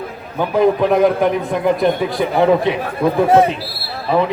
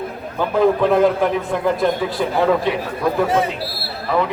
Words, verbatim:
मुंबई उपनगर तालीम संघाचे अध्यक्ष ॲडव्होकेट उद्योगपती